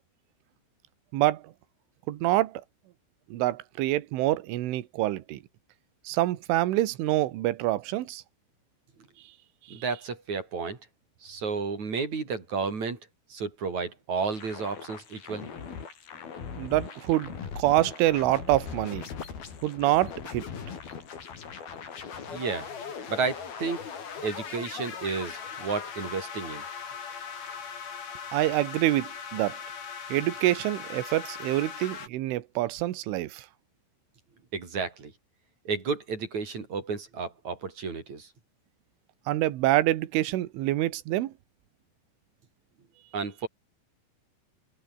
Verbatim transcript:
But could not that create more inequality? Some families know better options. That's a fair point. So maybe the government should provide all these options equally. That would cost a lot of money. Would not it? Yeah, but I think education is worth investing in. I agree with that. Education affects everything in a person's life. Exactly. A good education opens up opportunities. And a bad education limits them. Unfortunately,